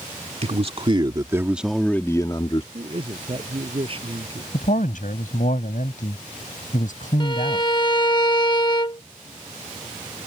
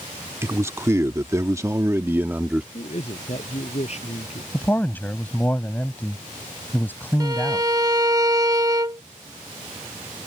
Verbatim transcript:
It was clear that there was already an under... Who is it that you wish you... The porringer was more than empty. It was cleaned out.